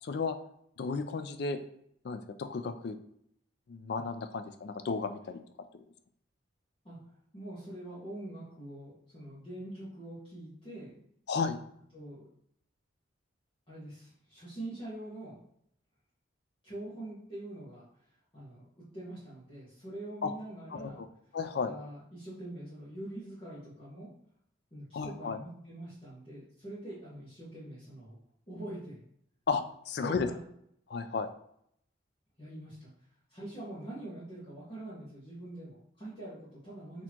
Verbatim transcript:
それはどういう感じで、なんですか、独学学んだ感じですか？なんか動画見たりとかってことですか？あ、もうそれは音楽を、その原曲を聴いて、はい。えっと、あれです。初心者用の教本っていうのが、あの、売ってましたので、それをあ、見ながら、なるほど。はいはい。あー一生懸命その指使いとかも、うん、基礎からはいはい。載ってましたんで、それであの一生懸命その覚えて、あ、すごいですね。はい、はいはい。やりました。最初はもう何をやってるかわからないんですよ、自分でも。書いてあることをただ真似